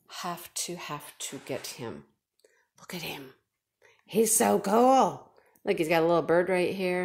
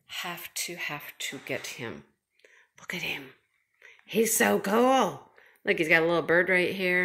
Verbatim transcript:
have to, have to get him. Look at him. He's so cool. Look, he's got a little bird right here.